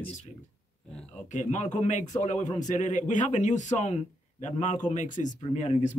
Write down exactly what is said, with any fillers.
Spring. Yeah. Okay, Malcolm X all the way from Serere. We have a new song that Malcolm X is premiering this